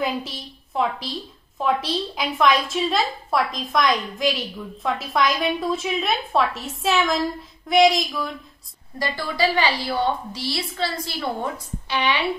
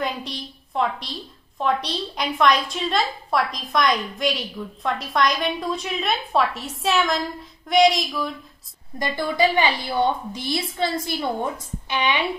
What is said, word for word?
twenty, forty, forty and five children, forty-five. Very good. forty-five and two children, forty-seven. Very good. The total value of these currency notes and